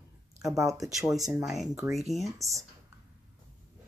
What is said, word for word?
about the choice in my ingredients.